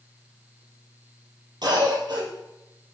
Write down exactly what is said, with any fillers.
(no speech)